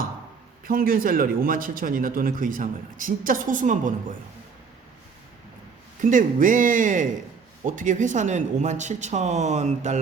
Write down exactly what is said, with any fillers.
평균 샐러리 오만 칠천이나 또는 그 이상을 진짜 소수만 버는 거예요. 근데 왜 어떻게 회사는 오만 칠천 달러